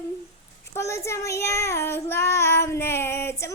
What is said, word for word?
Коли це моє головне, це